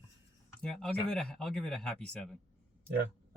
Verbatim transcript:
Yeah, I'll so. give it a I'll give it a happy seven. Yeah.